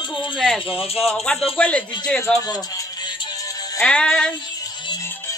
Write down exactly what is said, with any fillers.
Go, go, go. What the well, D J, go, go. And